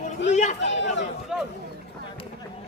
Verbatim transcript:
Hallelujah!